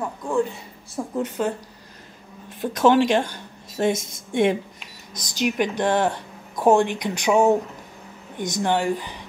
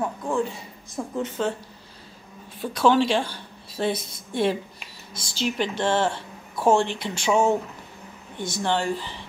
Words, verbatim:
Not good. It's not good for for Conega, for their stupid uh, quality control is no